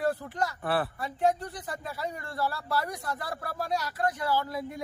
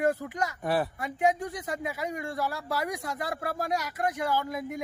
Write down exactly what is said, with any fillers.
सुटला आणि त्याच दिवशी संध्याकाळी व्हिडिओ झाला. बावीस हजार प्रमाणे अकरा शेळ्या ऑनलाईन दिल्या.